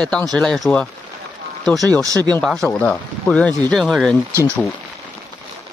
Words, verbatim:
在当时来说，都是有士兵把守的，不允许任何人进出。